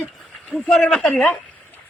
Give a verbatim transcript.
উপরের বাতারি হ্যাঁ